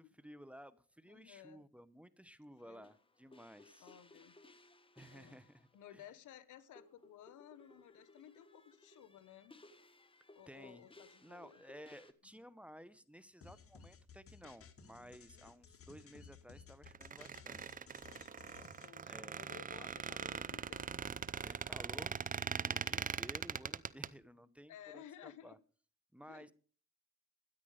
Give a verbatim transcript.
frio lá, frio e é. chuva, muita chuva lá, demais. Nordeste é essa época do ano, no Nordeste também tem um pouco de chuva, né? Tem. Ou, ou tá não, é, tinha mais, nesse exato momento até que não, mas há uns dois meses atrás estava chovendo bastante. É, calor o dia inteiro, o ano inteiro, não tem é. por onde escapar. Mas